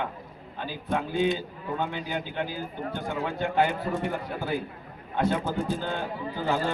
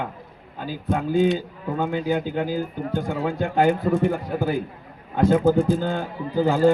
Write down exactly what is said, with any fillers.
आणि चांगली टुर्नामेंट या ठिकाणी तुमच्या सर्वांच्या कायमस्वरूपी लक्षात राहील अशा पद्धतीनं तुमचं झालं।